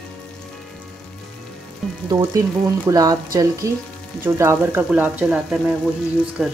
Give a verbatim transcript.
दो तीन बूंद गुलाब जल की, जो डाबर का गुलाब जल आता है मैं वही यूज़ कर